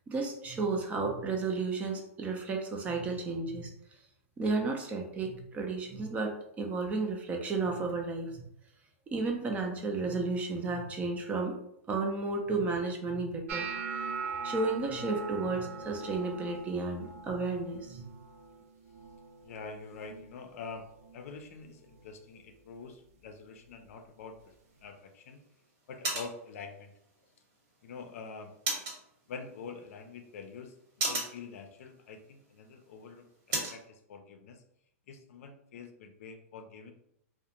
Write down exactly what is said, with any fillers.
This shows how resolutions reflect societal changes. They are not static traditions but evolving reflection of our lives. Even financial resolutions have changed from earn more to manage money better, showing a shift towards sustainability and awareness. Yeah, you're right. You know, uh, evolution is interesting. It proves resolution are not about per- perfection, but about alignment. You know, uh, when goal align with values, they feel natural. I think another overlooked aspect is forgiveness. If someone fails midway, forgiving